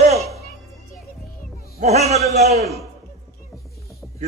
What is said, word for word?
Muhammad Laul.